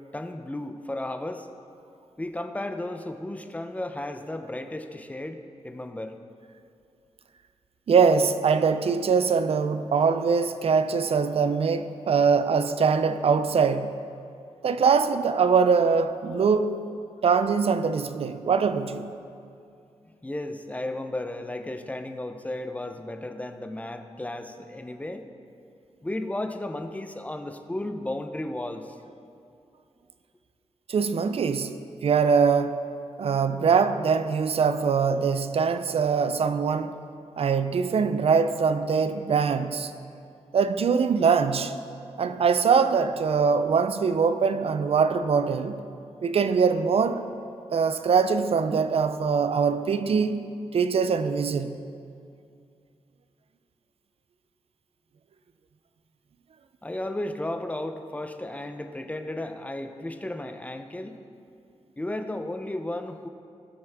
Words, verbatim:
tongue blue for hours. We compare those whose tongue has the brightest shade. Remember. Yes, and the teachers and uh, always catches us the make uh, us stand outside the class with our uh, blue tangents on the display. What about you? Yes, I remember. uh, Like uh, standing outside was better than the math class anyway. We'd watch the monkeys on the school boundary walls. Choose monkeys. We are uh, uh, brave than use of uh, they stands uh, someone I defend right from their brands. That during lunch, and I saw that uh, once we open a water bottle, we can wear more uh, scratched from that of uh, our P T teachers and whistle. I always dropped out first and pretended I twisted my ankle. You were the only one who